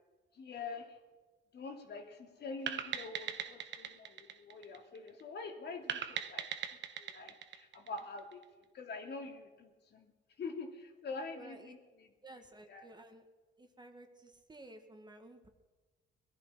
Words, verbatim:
Yeah, don't like sincerely hear what, what's going on with you, what you are feeling. So why why do you think like people lie about how they feel? Because I know you do too. So why do you Well, it, think we yes, I yeah do. And if I were to say from my own